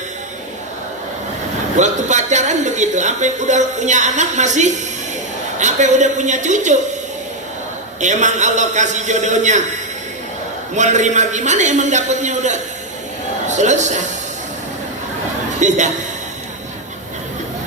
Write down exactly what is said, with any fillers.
Waktu pacaran begitu, sampai udah punya anak masih, sampai udah punya cucu. Emang Allah kasih jodohnya, mau nerima gimana? Emang dapatnya udah selesai. Ya.